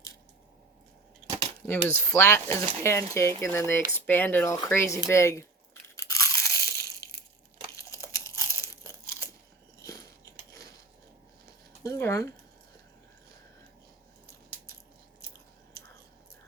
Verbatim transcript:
It was flat as a pancake, and then they expanded all crazy big. Okay.